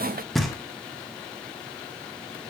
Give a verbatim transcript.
(no speech)